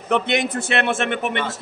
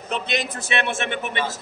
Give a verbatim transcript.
Do pięciu się możemy pomylić.